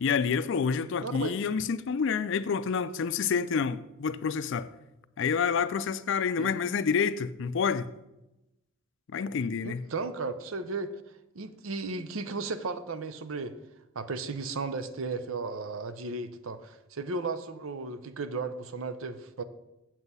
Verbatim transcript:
E ali ele falou, hoje eu tô aqui Não, mas e eu me sinto uma mulher. Aí pronto, não, você não se sente, não, vou te processar. Aí vai lá e processa o cara ainda, mas, mas não é direito? Não pode? Vai entender, né? então, cara, pra você ver. E o que, que você fala também sobre a perseguição da S T F, ó, à direita e tal? Você viu lá sobre o, o que, que o Eduardo Bolsonaro teve